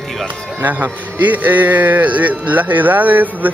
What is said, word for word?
investigarse. Ajá. ¿Y eh, las edades de